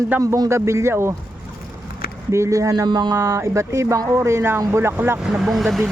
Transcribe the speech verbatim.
Ang bonggabilya oh. Bilihan ng mga iba't ibang uri ng bulaklak na bonggabilya.